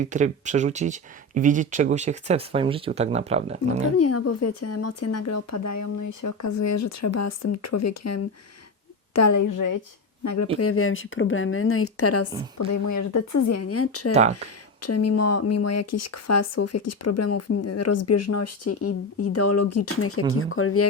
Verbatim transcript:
tryb przerzucić i wiedzieć, czego się chce w swoim życiu tak naprawdę. No, no pewnie, no bo wiecie, emocje nagle opadają, no i się okazuje, że trzeba z tym człowiekiem dalej żyć. Nagle I... pojawiają się problemy, no i teraz podejmujesz decyzję, nie? Czy, tak. czy mimo, mimo jakichś kwasów, jakichś problemów, rozbieżności i ideologicznych jakichkolwiek,